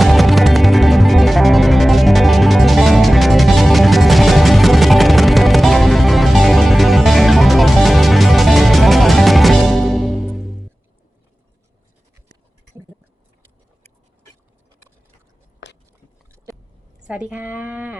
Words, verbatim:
สวัสดีค่ะ